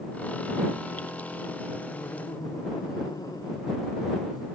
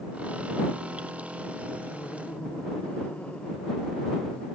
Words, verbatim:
(no speech)